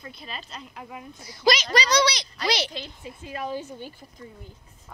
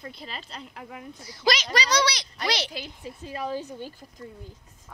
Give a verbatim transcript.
For cadets, I, I got into the camp. Wait, wait, wait, wait, wait. I paid sixty dollars a week for three weeks.